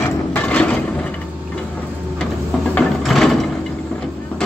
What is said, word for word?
(no speech)